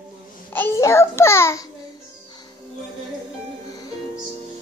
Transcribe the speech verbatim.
Super.